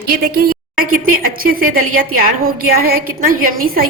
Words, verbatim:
ये देखिए कितने अच्छे से दलिया तैयार हो गया है, कितना यम्मी सा